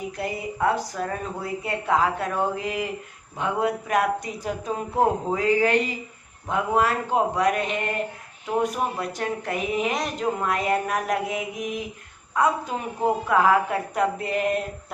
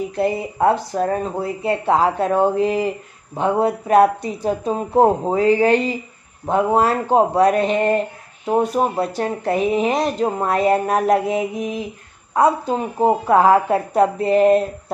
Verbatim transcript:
कहे अब शरण होए के कहा करोगे, भगवत प्राप्ति तो तुमको हो गई, भगवान को बर है तो सो वचन कहे हैं जो माया न लगेगी। अब तुमको कहा कर्तव्य है